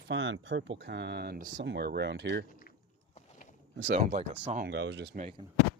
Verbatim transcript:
find purple kind somewhere around here. It sounds like a song I was just making.